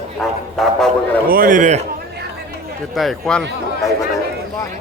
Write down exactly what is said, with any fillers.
ตาเป้าเบิ่งกันแล้วโอ้ยนี่เด้คือไต่ควันไต่มาเลย